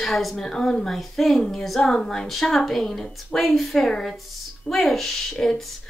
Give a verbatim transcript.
advertisement on my thing is online shopping, it's Wayfair, it's Wish, it's